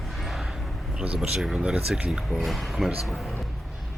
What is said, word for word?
Można zobaczyć, jak wygląda recykling po khmersku.